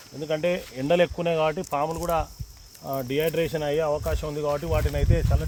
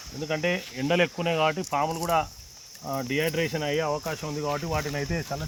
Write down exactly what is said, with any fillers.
ఎందుకంటే ఎండలు ఎక్కువనే కాబట్టి పాములు కూడా డిహైడ్రేషన్ అయ్యే అవకాశం ఉంది కాబట్టి వాటిని అయితే చల్ల